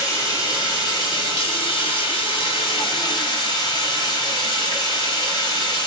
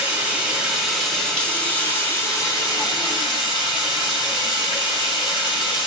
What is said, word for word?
(no speech)